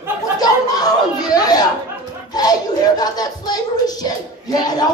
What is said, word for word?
What's going on? Yeah. Hey, you hear about that slavery shit? Yeah, don't